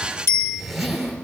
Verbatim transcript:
(no speech)